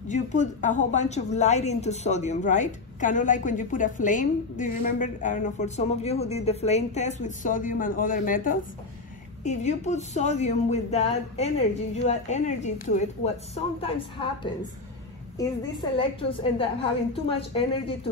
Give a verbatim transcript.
you put a whole bunch of light into sodium, right? Kind of like when you put a flame. Do you remember, I don't know, for some of you who did the flame test with sodium and other metals? If you put sodium with that energy, you add energy to it, what sometimes happens is these electrons end up having too much energy to